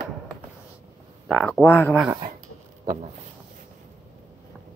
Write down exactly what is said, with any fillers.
Đã quá các bác ạ. Tầm này